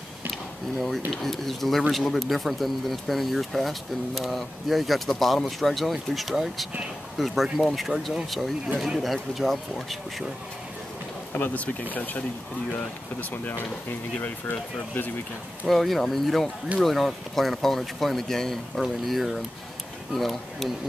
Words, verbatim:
You know, his delivery is a little bit different than, than it's been in years past. And, uh, yeah, he got to the bottom of the strike zone. He threw strikes. Threw his breaking ball in the strike zone. So, he, yeah, he did a heck of a job for us, for sure. How about this weekend, Coach? How do you, how do you uh, put this one down and, and get ready for a, for a busy weekend? Well, you know, I mean, you don't, you really don't play an opponent. You're playing the game early in the year. And, you know, when, when